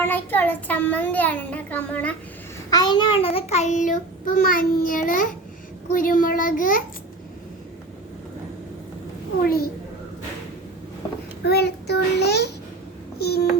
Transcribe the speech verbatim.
ഓണയ്ക്കുള്ള ചമ്മന്തിയാണ് ഉണ്ടാക്കാൻ പോണത്. അതിന് വേണ്ടത് കല്ലുപ്പ്, മഞ്ഞൾ, കുരുമുളക്, പുളി, വെളുത്തുള്ളി, ഇഞ്ചി.